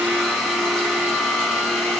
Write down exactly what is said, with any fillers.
(no speech)